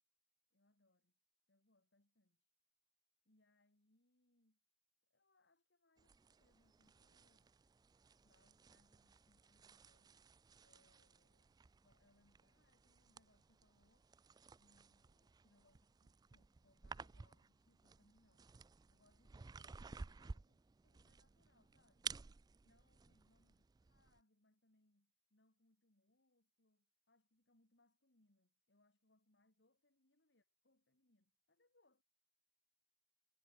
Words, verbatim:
Eu adoro. Eu gosto bastante. E aí, eu acho que é mais isso mesmo, assim, tipo, lá no Brasil, assim, tipo, é, igual ela, ah, tem um negócio que você falou, e esse negócio de soldado, eu acho que, pra mim, não. Eu gosto de soldado, é natural, sabe? Não, não muito magro, mas também não com muito músculo. Acho que fica muito masculino. Eu acho que eu gosto mais do feminino mesmo, ou feminino. Mas é gosto.